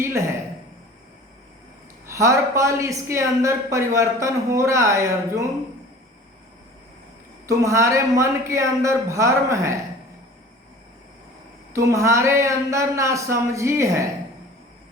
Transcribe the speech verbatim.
है, हर पल इसके अंदर परिवर्तन हो रहा है अर्जुन। तुम्हारे मन के अंदर भ्रम है, तुम्हारे अंदर नासमझी है,